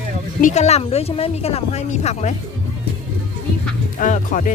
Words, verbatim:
มีกระหล่ำด้วยใช่ไหมมีกระหล่ำให้มีผักไหมมีค่ะเออขอด้วย